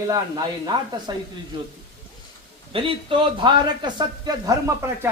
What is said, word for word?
नायनाट सहित ज्योति दलितो धारक सत्य धर्म प्रचार